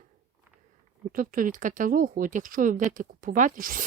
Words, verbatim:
Тобто від каталогу, от якщо ви будете купувати щось